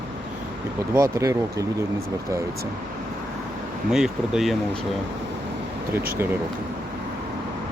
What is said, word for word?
І по два-три роки люди не звертаються. Ми їх продаємо вже три-чотири роки.